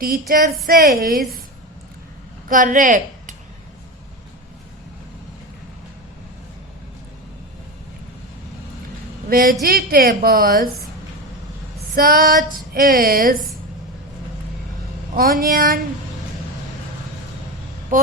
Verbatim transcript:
Teacher says, correct. Vegetables such as onion,